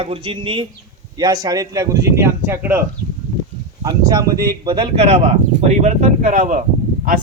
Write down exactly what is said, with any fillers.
गुरुजींनी या शाळेतल्या गुरुजींनी आमच्याकडं आमच्यामध्ये एक बदल करावा, परिवर्तन करावं